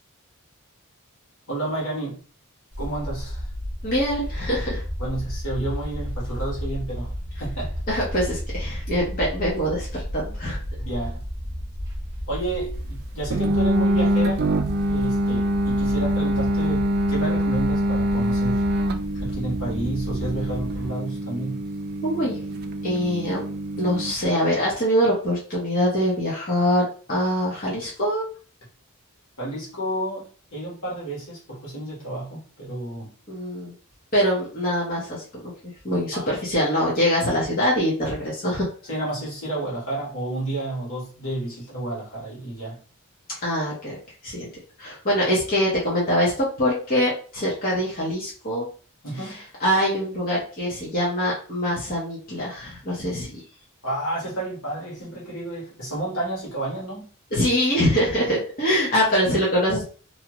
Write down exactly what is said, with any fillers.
Hola Mayrani, ¿cómo andas? Bien. Bueno, se, se oyó muy apachurrado ese bien, pero Pues es que bien, ve- vengo despertando. ya. Oye, ya sé que tú eres muy viajera, este, y quisiera preguntarte qué me recomiendas para conocer aquí en el país o si has viajado a otros lados también. Uy, eh, no sé, a ver, ¿has tenido la oportunidad de viajar a Jalisco? Jalisco he ido un par de veces por cuestiones de trabajo, pero Mm, pero nada más así como que muy ah, superficial, ¿no? Llegas a la ciudad y de regreso. sí, nada más es ir a Guadalajara o un día o dos de visita a Guadalajara y ya. Ah, ok, ok, sí, entiendo. Bueno, es que te comentaba esto porque cerca de Jalisco Ujú. hay un lugar que se llama Mazamitla. No sé si... Ah, sí está bien padre, siempre he querido ir. Son montañas y cabañas, ¿no? Sí. Ah, pero sí lo conoces.